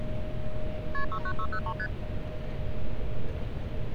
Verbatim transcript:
(no speech)